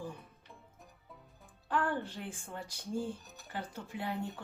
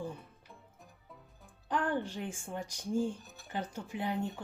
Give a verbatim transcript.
А вже й смачні картопляні